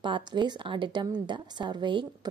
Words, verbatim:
pathways are determined the surveying